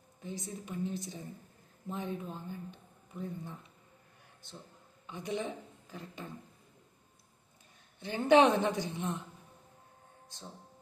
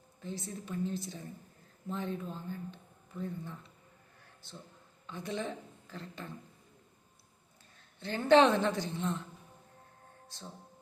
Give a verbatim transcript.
தயவுசெய்து பண்ணி வச்சிடாதீங்க, மாறிடுவாங்கன்ட்டு. புரியுதுங்களா? ஸோ அதில் கரெக்டாக. ரெண்டாவது என்ன தெரியுங்களா? ஸோ